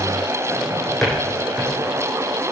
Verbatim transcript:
(no speech)